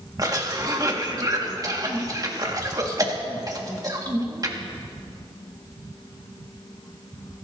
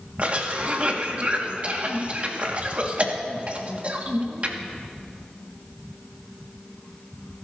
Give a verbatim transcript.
(no speech)